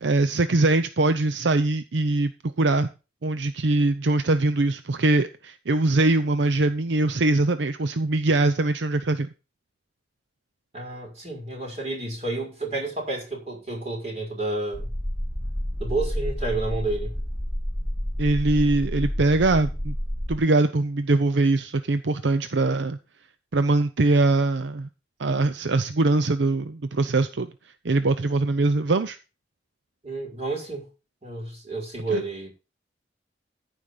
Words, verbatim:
É, se você quiser, a gente pode sair e procurar onde que, de onde está vindo isso, porque eu usei uma magia minha e eu sei exatamente, consigo me guiar exatamente de onde é que está vindo. Ah, sim, eu gostaria disso. Aí eu, eu pego os papéis que eu, col- que eu coloquei dentro da, do bolso e entrego na mão dele. Ele, ele pega, ah, muito obrigado por me devolver isso, isso aqui é importante para para manter a, a, a segurança do, do processo todo. Ele bota de volta na mesa, vamos? Hum, vamos sim. Eu, eu sigo Ok. ele.